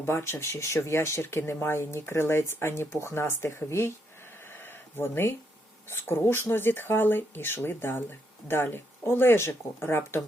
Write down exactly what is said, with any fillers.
Побачивши, що в ящерки немає ні крилець, ані пухнастих вій, вони скрушно зітхали і йшли далі. Далі. «Олежику», – раптом